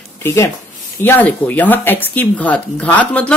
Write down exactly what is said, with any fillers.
ठीक है। यहाँ देखो, यहाँ x की घात, घात मतलब